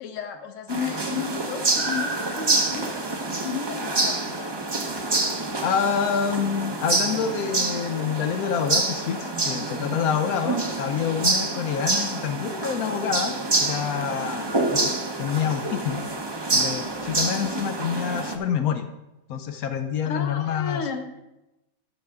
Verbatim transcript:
Ella, o sea, sí me Um, hablando de la ley del abogado de Switch, que se trata de abogados, había una coreana que también era una abogada, era, tenía autismo, y la chica más encima tenía super memoria, entonces se aprendía las normas. Ah,